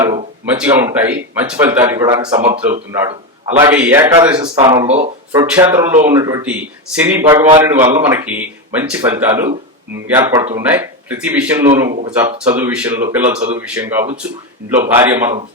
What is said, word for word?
మంచిగా ఉంటాయి, మంచి ఫలితాలు ఇవ్వడానికి సమర్థుడవుతున్నాడు. అలాగే ఏకాదశి స్థానంలో స్వక్షేత్రంలో ఉన్నటువంటి శని భగవానుడి వల్ల మనకి మంచి ఫలితాలు ఏర్పడుతున్నాయి. ప్రతి విషయంలోనూ ఒక చదువు విషయంలో, పిల్లల చదువు విషయం కావచ్చు, ఇంట్లో భార్య మనం